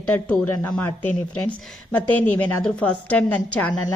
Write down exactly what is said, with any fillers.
ಟೂರನ್ನು ಮಾಡ್ತೀನಿ ಫ್ರೆಂಡ್ಸ್. ಮತ್ತು ನೀವೇನಾದರೂ ಫಸ್ಟ್ ಟೈಮ್ ನನ್ನ ಚಾನಲ್ನ